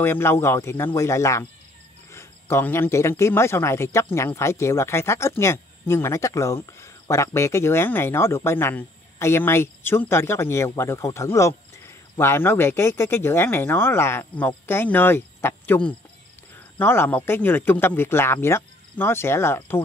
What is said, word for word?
em lâu rồi thì nên quay lại làm. Còn anh chị đăng ký mới sau này thì chấp nhận phải chịu là khai thác ít nha, nhưng mà nó chất lượng. Và đặc biệt cái dự án này nó được Binance a em a xuống tên rất là nhiều và được hậu thuẫn luôn. Và em nói về cái cái cái dự án này, nó là một cái nơi tập trung, nó là một cái như là trung tâm việc làm vậy đó. Nó sẽ là thu